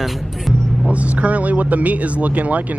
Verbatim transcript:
Well, this is currently what the meat is looking like in